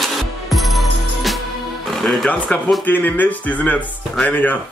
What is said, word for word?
Nee, ganz kaputt gehen die nicht, die sind jetzt einiger.